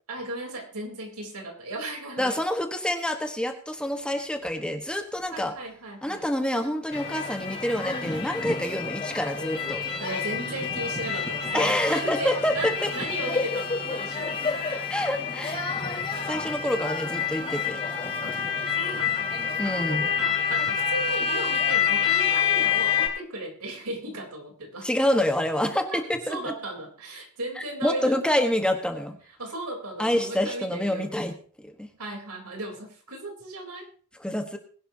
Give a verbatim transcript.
あ、ごめんなさい。全然気してなかった。やばいやばい。だからその伏線が私、やっとその最終回で、ずっとなんか、はいはいはいはい、あなたの目は本当にお母さんに似てるよねっていうのを何回か言うの、一からずっと。全然気にしてなかったです。何を言ってたの？最初の頃からね、ずっと言ってて。うん。普通に絵を見て、僕にアイデアを持ってくれっていう意味かと思ってた。違うのよ、あれは。そうだったんだ。全然もっと深い意味があったのよ。あ、そうだったんだ。愛した人の目を見たいっていうね。はいはいはい。でもさ、複雑じゃない？複雑。